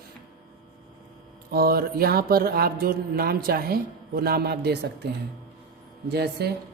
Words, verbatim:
और यहाँ पर आप जो नाम चाहें वो नाम आप दे सकते हैं। जैसे